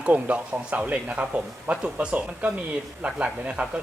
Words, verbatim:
โก่งดอกของเสาเหล็กนะครับผมวัตถุประสงค์มันก็มีหลักๆเลยนะครับก็